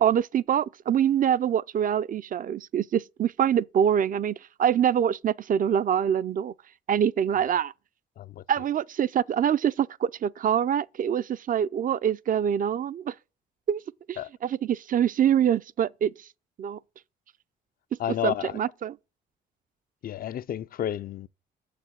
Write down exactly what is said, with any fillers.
honesty box, and we never watch reality shows. It's just we find it boring. I mean, I've never watched an episode of Love Island or anything like that. And we watched this episode, and it was just like watching a car wreck. It was just like, what is going on? Yeah. Everything is so serious, but it's not. Just I the know, subject I, matter. Yeah, anything cringe,